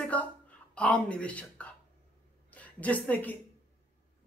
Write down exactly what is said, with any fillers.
का, आम निवेशक का, जिसने कि